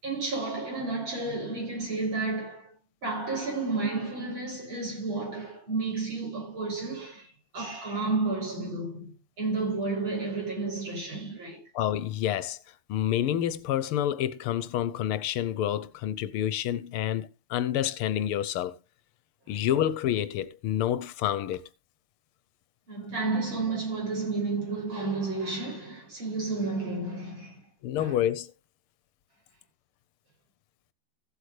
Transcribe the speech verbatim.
In short, in a nutshell, we can say that practicing mindfulness is what makes you a person, a calm person, though, in the world where everything is rushing, right? Oh, yes. Meaning is personal. It comes from connection, growth, contribution, and understanding yourself. You will create it, not found it. Uh, thank you so much for this meaningful conversation. See you soon again. No worries.